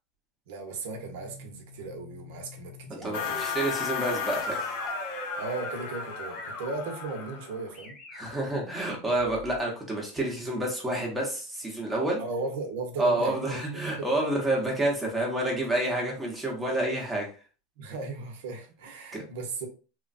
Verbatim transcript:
لا بس انا كان معايا سكنز كتير قوي ومعايا سكنات انت كتير. كنت بتشتري سيزون باس بقى شكلك. اه كده كده كنت كنت بقى طفل مجنون شويه فاهم. وانا ب... لا انا كنت بشتري سيزون بس واحد بس السيزون اه الاول. وافضل وافضل اه ابيع وافضل فيه فاهم. وافضل فاهم بكاسة فاهم ولا اجيب اي حاجه من الشوب ولا اي حاجه. ايوه فاهم. ك- بس